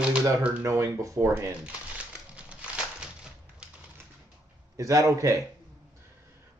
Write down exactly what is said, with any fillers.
without her knowing beforehand. Is that okay?